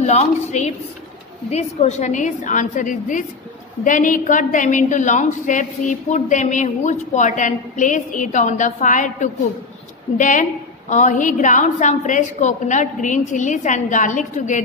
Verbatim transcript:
long strips. This question is, answer is this. Then he cut them into long strips. He put them in a huge pot and placed it on the fire to cook. Then uh, he ground some fresh coconut, green chilies and garlic together.